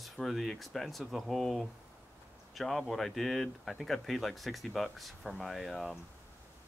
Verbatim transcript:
For the expense of the whole job, what I did, I think I paid like sixty bucks for my um,